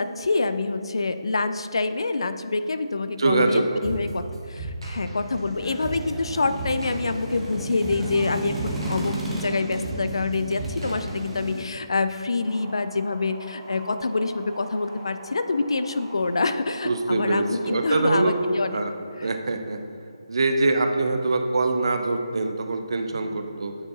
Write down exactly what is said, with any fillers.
যাচ্ছি আমি হচ্ছে লাঞ্চ টাইমে, লাঞ্চ ব্রেকে আমি তোমাকে কল দিয়ে যোগাযোগ ফ্রি করব। হয়ে কথা হ্যাঁ, কথা বলব। এভাবে কিন্তু শর্ট টাইমে আমি আম্মুকে বুঝিয়ে দেই যে, "আমি এখন অমুক জায়গায় ব্যস্ততার কারণে যাচ্ছি। তোমার সাথে কিন্তু আমি আ ফ্রিলি বা যেভাবে অ্যা কথা বলি সেভাবে কথা বলতে পারছি না। তুমি টেনশন করো না।" বুঝতে আমার আম্মু পেরেছি। কিন্তু অর্থাৎ হলো আমাকে নিয়ে আ অনেক যে, যে আপনি হয়তোবা কল না ধরতেন তখন টেনশন করত।